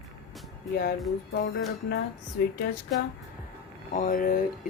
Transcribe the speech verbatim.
या loose powder अपना sweet touch का, और